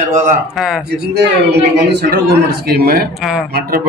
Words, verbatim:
ரூபாய் தான். இது வந்து உங்களுக்கு வந்து சென்ட்ரல் கவர்மெண்ட் ஸ்கீம். மற்ற